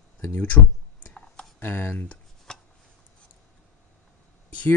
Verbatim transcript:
the neutral, and here